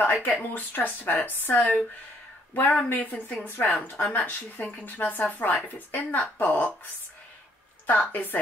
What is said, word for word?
I get more stressed about it. So where I'm moving things around, I'm actually thinking to myself, right, if it's in that box, that is it.